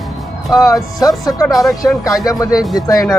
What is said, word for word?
सरसकट आरक्षण कायद्यामध्ये देता येणार